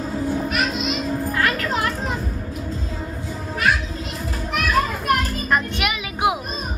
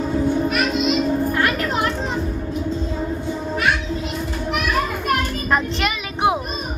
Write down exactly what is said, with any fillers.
Akshay, let go.